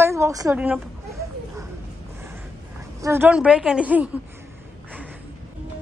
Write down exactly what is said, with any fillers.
Guys, walk slowly enough. Just don't break anything.